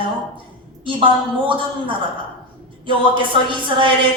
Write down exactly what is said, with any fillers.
이방 모든 나라가 여호와께서 이스라엘의